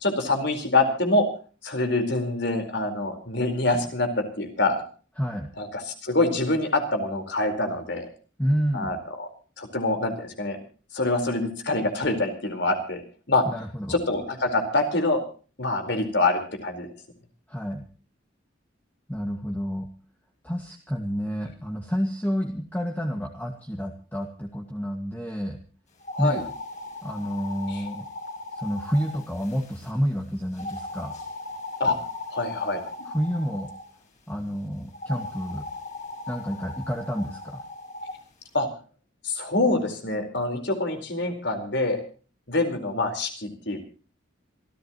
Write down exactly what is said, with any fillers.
ちょっと寒い日があっても、それで全然、あの、寝寝やすくなったっていうか、はい。なんかすごい自分に合ったものを変えたので、うん。あの、とても、なんていうんですかね、それはそれで疲れが取れたりっていうのもあって、まあ、ちょなるほど。っと高かったけど、まあ、メリットはあるって感じですね。はい。なるほど。確かにね、あの、最初行かれたのが秋だったってことなんで、はい。ね、あの、その冬とかはもっと寒いわけじゃないですか。あ、はいはい。冬も、あの、キャンプ何回か行かれたんですか？あ、そうですね。あの、一応このいちねんかんで、全部の、まあ、四季っていう